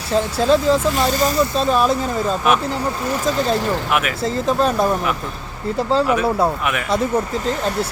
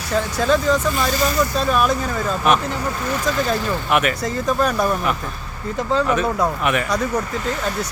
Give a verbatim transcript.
ചില ദിവസം മരുഭാഗം കൊടുത്താലും ആളിങ്ങനെ വരും. അപ്പോൾ നമ്മൾ ഫ്രൂട്ട്സ് ഒക്കെ കഴിഞ്ഞു പോകും. ഈത്തപ്പഴം ഉണ്ടാവും, നമുക്ക് ഈത്തപ്പഴം വെള്ളം ഉണ്ടാവും, അത് കൊടുത്തിട്ട് അഡ്ജസ്റ്റ്